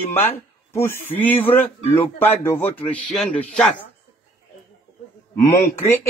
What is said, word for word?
animal pour suivre le pas de votre chien de chasse. Mon cri